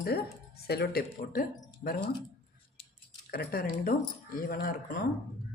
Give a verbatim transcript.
வந்து sello tape போட்டு பாருங்க கரெக்டாக ரெண்டும் ஈவனாக இருக்கணும்.